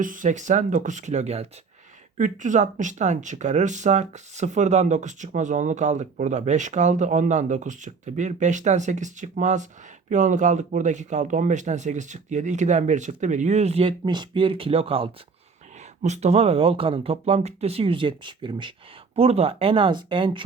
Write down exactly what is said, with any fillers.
yüz seksen dokuz kilo geldi. üç yüz altmıştan çıkarırsak sıfırdan dokuz çıkmaz, onluk aldık. Burada beş kaldı. ondan dokuz çıktı bir. beşten sekiz çıkmaz. Bir onluk aldık. Burada iki kaldı. on beşten sekiz çıktı yedi. ikiden bir çıktı bir. yüz yetmiş bir kilo kaldı. Mustafa ve Volkan'ın toplam kütlesi yüz yetmiş birmiş. Burada en az en çok